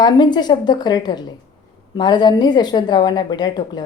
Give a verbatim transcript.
स्वामींचे शब्द खरे ठरले. महाराजांनीच यशवंतरावांना बेड्या ठोकल्या